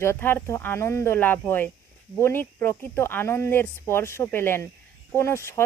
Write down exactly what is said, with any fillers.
যথার্থ আনন্দ লাভ হয়। বণিক প্রকৃত আনন্দের স্পর্শ পেলেন। কোনো